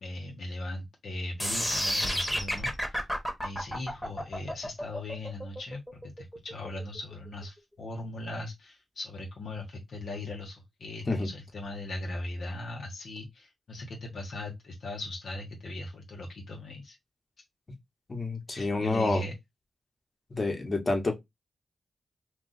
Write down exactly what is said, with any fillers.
me, me levanta, eh, me dice, ¿no? Me dice, hijo, eh, has estado bien en la noche porque te escuchaba hablando sobre unas fórmulas, sobre cómo afecta el aire a los objetos, el tema de la gravedad, así, no sé qué te pasaba, estaba asustada de que te habías vuelto loquito, me dice. Mm, Sí, Y le uno dije, de, de tanto